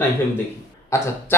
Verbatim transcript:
Time frame দেখি। আচ্ছা